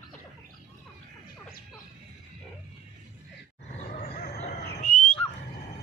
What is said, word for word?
(no speech)